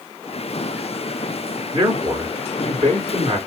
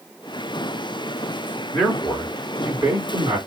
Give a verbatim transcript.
Therefore, to base the method